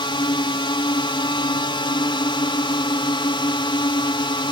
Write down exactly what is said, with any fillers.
(no speech)